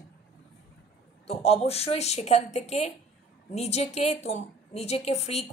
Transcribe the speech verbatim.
তো অবশ্যই সেখান থেকে নিজেকে তো নিজেকে ফ্রি